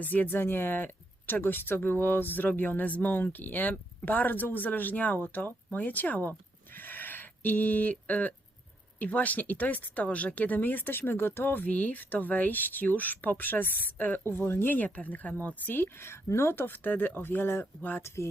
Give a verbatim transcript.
zjedzenie czegoś, co było zrobione z mąki. Nie? Bardzo uzależniało to moje ciało. I, I właśnie, i to jest to, że kiedy my jesteśmy gotowi w to wejść już poprzez uwolnienie pewnych emocji, no to wtedy o wiele łatwiej